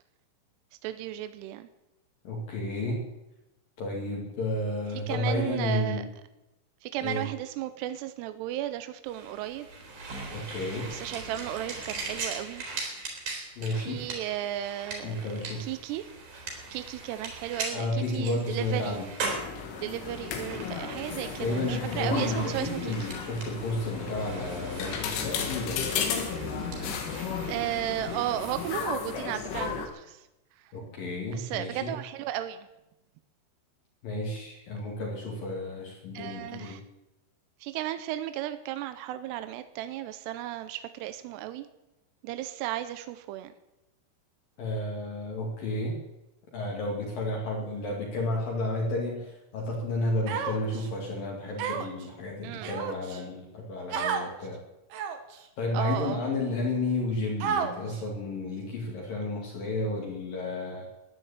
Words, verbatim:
استوديو جيبلي يعني. اوكي. طيب في آه، طب كمان بعيدا. آه، في كمان واحد ايه. اسمه برنسس ناجويا، ده شفته من قريب، اوكي. لسه شايفاه من قريب، كان حلو قوي. ماشي. في آه، ممكن اشوف. كيكي كيكي كمان حلو قوي. اه كيكي كيكي برضه سمعت دليفري عنه. دليفري جيرل، حاجه زي كده، مش تقريبا فاكره قوي اسمه، بس هو اسمه كيكي. شفت البوست بتاع اه آه، هو كلهم موجودين على فكره على نتفليكس، اوكي بس بجد هو ماشي. حلو قوي. ماشي، انا ممكن اشوف اشوف الدنيا آه، بتقول ايه. في كمان فيلم كده بيتكلم عن الحرب العالميه التانية، بس انا مش فاكره اسمه قوي، ده لسه عايزه اشوفه يعني. آه، اوكي. آه، لو بيتفرج على الحرب، لا بيتكلم عن الحرب العالمية التانية، اعتقد ان انا هبقى محتاج اشوفه عشان انا بحب الحاجات اللي امم بتتكلم على الحرب العالمية وبتاع. طيب اه بعيدا اه عن الانمي وجيبلي، انت اصلا ليكي في الافلام المصرية وال